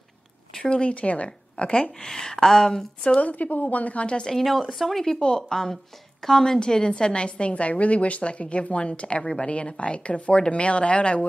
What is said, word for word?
Truly Taylor. Okay. Um, so those are the people who won the contest. And you know, so many people um, commented and said nice things. I really wish that I could give one to everybody. And if I could afford to mail it out, I would.